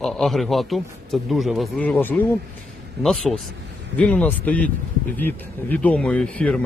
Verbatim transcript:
агрегату, це дуже важливо, насос. Він у нас стоїть від відомої фірми